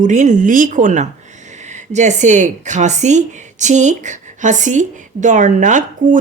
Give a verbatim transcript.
urine leak होना, जैसे खांसी, छींक, हंसी, दौड़ना, कूद